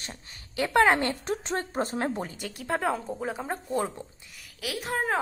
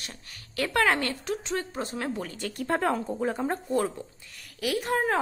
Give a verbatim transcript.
এরপর আমি একটু ট্রিক প্রথমে বলি যে কিভাবে অঙ্কগুলোকে আমরা করব। এই ধরনের